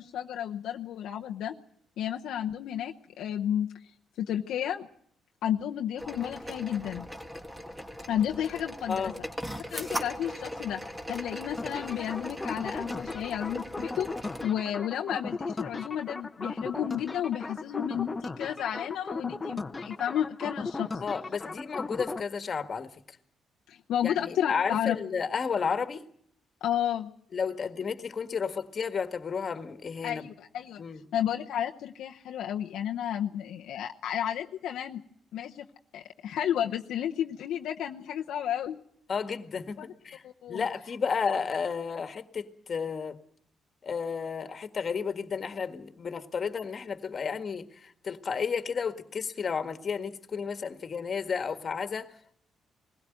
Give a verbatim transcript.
الشجرة والضرب والعبط ده. يعني مثلا عندهم هناك آم، في تركيا عندهم الضيافة مبالغ فيها جدا، عندهم دي حاجة اه مقدسة. مثلا انت تعرفي الشخص ده هتلاقيه مثلا بيعزمك على قهوة شاي، يعزمك في بيته، و- ولو ما قابلتيش في العزومة ده بيحرجهم جدا وبيحسسهم ان انت كده زعلانة وان انت يعني فاهمة كاره الشخص. اه بس دي موجودة في كذا شعب على فكرة. موجودة يعني أكتر عند عارفة العرب. القهوة العربي اه لو اتقدمت لك وانتي رفضتيها بيعتبروها م- إهانة. ايوه ايوه، مم. انا بقول لك عادات تركيا حلوه قوي. يعني انا م- العادات دي تمام ماشي حلوه، بس اللي انت بتقولي ده كان حاجه صعبه قوي اه جدا. برضه. لا في بقى آه، حتة آه، آه، حتة غريبة جدا احنا بن- بنفترضها ان احنا بتبقى يعني تلقائية كده وتتكسفي لو عملتيها، ان انت تكوني مثلا في جنازة او في عزا